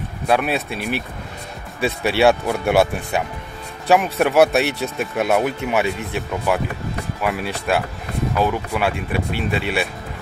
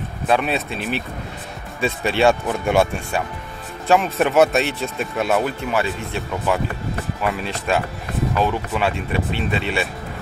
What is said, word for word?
dar nu este nimic de speriat ori de luat în seamă. Ce am observat aici este că la ultima revizie, probabil, oamenii ăștia au rupt una dintre prinderile